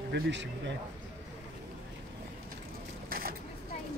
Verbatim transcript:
Bellissimo, dai.